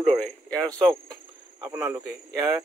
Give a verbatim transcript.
দৰে ইয়াৰ চক আপোনালোকে ইয়াৰ